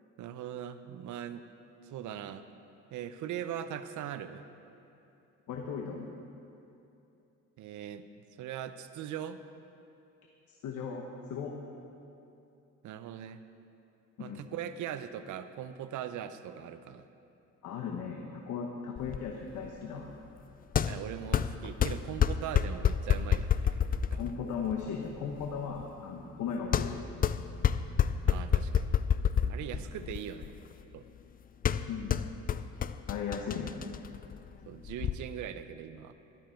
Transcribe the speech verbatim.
なるほどな。まあ、そうだな。えーフレーバーたくさんある。割と多いと思う。えーそれは筒状？筒状、すご。なるほどね。まあ、たうん。こ焼き味とか、コーンポタージュ味とかあるかな。あるね。たこ、たこ焼き味大好きだわ。はい、俺も好き。けど、コーンポタージュもめっちゃうまいけどね。コンポタも美味しいね。コンポタは、あの、この今も美味しい。ああ、確かに。あれ安くていいよね。そう、うん。あれ安いよね。そうじゅういちえんぐらいだけど今。